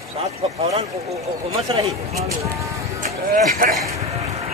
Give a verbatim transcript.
साथ फौरन उमस रही।